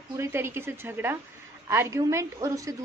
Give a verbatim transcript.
पूरी तरीके से झगड़ा, आर्ग्यूमेंट और उससे